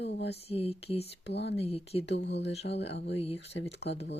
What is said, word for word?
У вас є якісь плани, які довго лежали, а ви їх все відкладували?